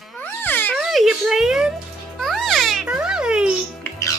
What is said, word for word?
Hi, you playing? Hi. Hi.